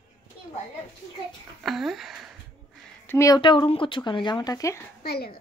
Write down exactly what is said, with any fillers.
তুমি ওটা ওরম করছো কেন জামাটাকে?